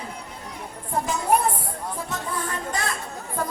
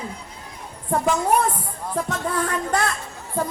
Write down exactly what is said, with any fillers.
sa bangus, sa paghahanda, sa